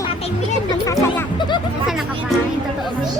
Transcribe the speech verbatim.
Tatay mo yan, nagsasala. Nasala ka pa, yung totoo mo.